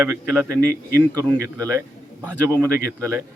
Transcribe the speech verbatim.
व्यक्तीला त्यांनी इन करून घेतलेलं आहे, भाजपमध्ये घेतलेलं आहे।